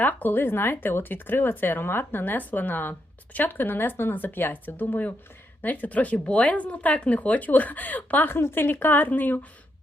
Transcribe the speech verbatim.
Так, коли, знаєте, от відкрила цей аромат, нанесла на... Спочатку я нанесла на зап'ястя. Думаю, знаєте, трохи боязно так, не хочу пахнути лікарнею.